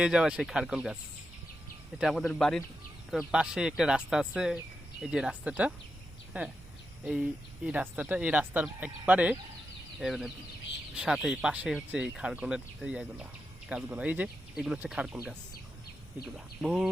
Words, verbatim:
যাওয়া সেই খারকল গাছ, এটা আমাদের বাড়ির পাশে একটা রাস্তা আছে, এই যে রাস্তাটা, হ্যাঁ এই এই রাস্তাটা, এই রাস্তার একবারে মানে সাথেই পাশে হচ্ছে এই খারকলের এইগুলো গাছগুলো, এই যে এগুলো হচ্ছে খারকল গাছ, এগুলো বহু